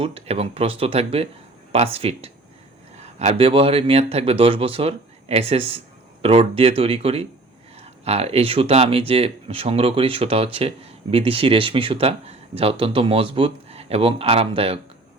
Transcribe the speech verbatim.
Foot এবং প্রস্থ থাকবে পাঁচ ফিট। আর ব্যবহারের মেয়াদ থাকবে দশ বছর। এসএস রড দিয়ে তৈরি করি। আর এই সুতা আমি যে সংগ্রহ করি সুতা হচ্ছে বিদেশি রেশমি সুতা, যা অত্যন্ত মজবুত এবং আরামদায়ক।